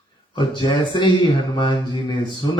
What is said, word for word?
और जैसे ही हनुमान जी ने सुना